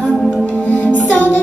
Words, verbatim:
So the